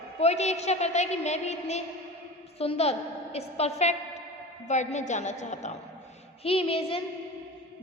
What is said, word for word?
Poet ये इच्छा करता है कि मैं भी इतने सुंदर, इस परफेक्ट वर्ल्ड में जाना चाहता हूँ। ही इमेजिन